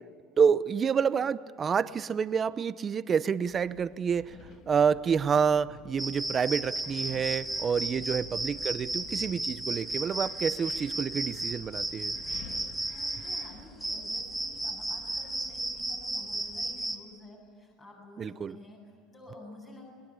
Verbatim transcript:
तो ये मतलब आज आज के समय में आप ये चीज़ें कैसे डिसाइड करती है अ, कि हाँ, ये मुझे प्राइवेट रखनी है और ये जो है पब्लिक कर देती हूँ किसी भी चीज़ को लेके? मतलब आप कैसे उस चीज़ को लेके डिसीज़न बनाते हैं? हाँ, देखिए जैसे कि अ, आजकल तो सेलिब्रिटी का तो बहुत ज़्यादा इश्यूज़ है, आप बोल सकते बिल्कुल। हैं। तो मुझे लग